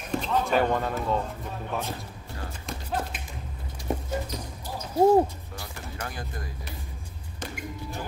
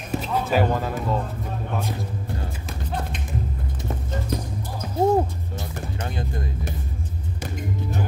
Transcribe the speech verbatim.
제가 원하는 거 이제 공부하겠죠. 오! 저희 학교 일 학년 때는 이제